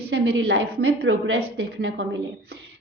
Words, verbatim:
जिससे मेरी लाइफ में प्रोग्रेस देखने को मिले।